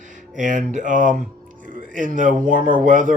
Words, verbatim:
And um, in the warmer weather,